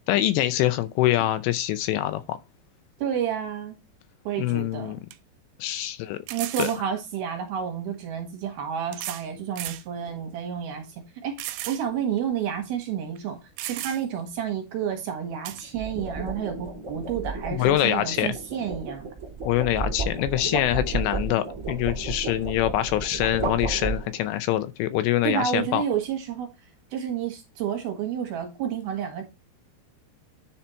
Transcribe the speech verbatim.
但一年一次也很贵啊，这洗一次牙的话。对呀，我也觉嗯，得。是那说不的。好洗牙的话，我们就只能自己好好刷牙。就像你说的，你在用牙线。哎，我想问你用的牙线是哪种？是它那种像一个小牙签一样，然后它有个弧度的，还是我用的说是那种像牙签，线一样的？我用的牙签，那个线还挺难的，尤其是你要把手伸往里伸，还挺难受的。就我就用的牙对吧？我线棒。觉得有些时候就是你左手跟右手要固定好两个